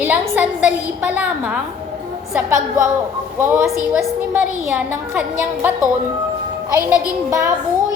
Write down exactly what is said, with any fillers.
Ilang sandali pa lamang sa pagwawasiwas ni Maria ng kanyang baton ay naging baboy